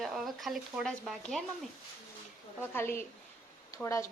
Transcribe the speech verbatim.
હવે ખાલી થોડા જ બાકી હે મમ્મી, હવે ખાલી થોડા જ